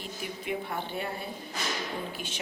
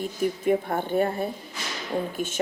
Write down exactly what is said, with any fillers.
दिव्य भार्या है, उनकी